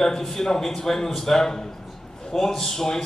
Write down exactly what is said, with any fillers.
que finalmente vai nos dar condições